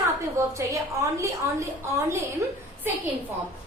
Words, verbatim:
यहाँ पे वर्ब चाहिए only only only in second form.